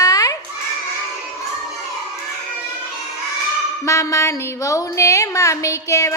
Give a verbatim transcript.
મામાની વહુને મામી કહેવાય.